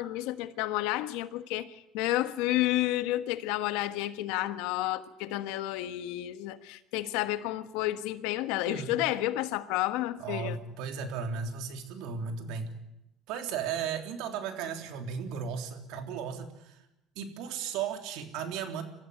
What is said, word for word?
nisso eu tenho que dar uma olhadinha, porque, meu filho, tem que dar uma olhadinha aqui na nota, porque Dona Heloísa tem que saber como foi o desempenho dela. Eu estudei, viu, pra essa prova, meu filho? Ó, pois é, pelo menos você estudou, muito bem. Pois é, é, então tava caindo essa chuva bem grossa, cabulosa. E por sorte, a minha mãe